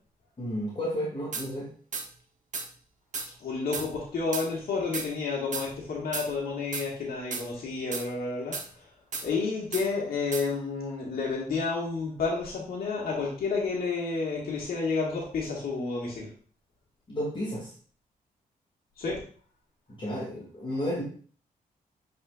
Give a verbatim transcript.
Mm, ¿cuál fue? No, no sé. Un loco posteó en el foro que tenía como este formato de monedas que nadie conocía, bla bla bla bla. Y que eh, le vendía un par de esas monedas a cualquiera que le, que le hiciera llegar dos piezas a su domicilio. Dos pizzas. ¿Sí? Ya, no es.